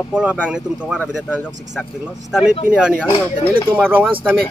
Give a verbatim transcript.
pola bang ni tum tawara bidat anjok siksak tiklo stame pini ani ang yang tenili tuma rongan stame